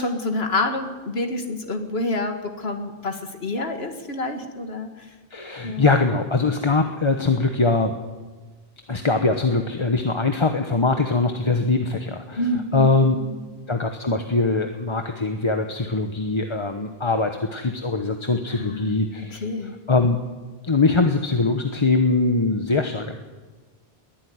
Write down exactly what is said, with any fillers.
schon so 'ne Ahnung wenigstens irgendwoher bekommen, was es eher ist vielleicht, oder? Ja, Ähm genau. Also, es gab, äh, zum Glück ja es gab ja zum Glück, äh, nicht nur ein Fach Informatik, sondern noch diverse Nebenfächer. Mhm, mhm. Ähm, da gab's zum Beispiel Marketing, Werbepsychologie, ähm, Arbeits Betriebs Organisationspsychologie. Okay. Ähm, mich haben diese psychologischen Themen sehr stark